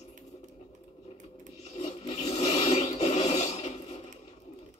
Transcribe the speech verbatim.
(no speech)